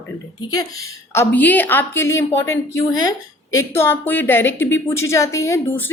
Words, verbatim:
है, ठीक है। अब ये आपके लिए इम्पोर्टेंट क्यों है? एक तो आपको ये डायरेक्ट भी पूछी जाती है, दूसरी